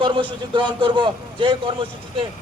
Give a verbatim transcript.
কর্মসূচি গ্রহণ করব, যে কর্মসূচিতে